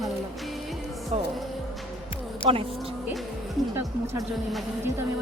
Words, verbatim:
ভালো লাগে। ও অনেস্ট। মুখটা মোছার জন্য ইমার্জেন্সি, যেহেতু আমি